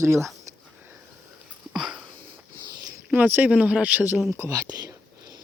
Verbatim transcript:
Зріла. Ну, а цей виноград ще зеленкуватий.